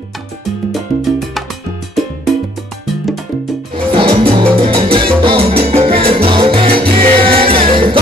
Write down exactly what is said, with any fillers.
(no speech)